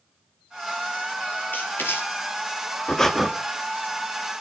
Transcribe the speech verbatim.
(no speech)